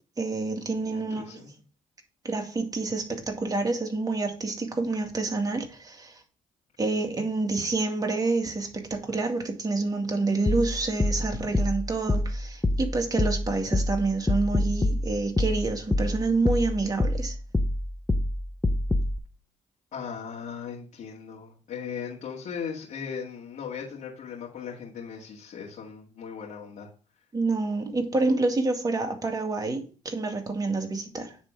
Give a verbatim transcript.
eh, tienen unos grafitis espectaculares, es muy artístico, muy artesanal. Eh, en diciembre es espectacular porque tienes un montón de luces, arreglan todo, y pues que los paisas también son muy eh, queridos, son personas muy amigables. Ah, entiendo. Eh, entonces, eh, no voy a tener problema con la gente Messi, eh, son muy buena onda. No, y por ejemplo, si yo fuera a Paraguay, ¿qué me recomiendas visitar?